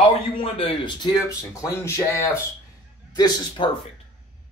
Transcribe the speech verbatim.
All you want to do is tips and clean shafts. This is perfect.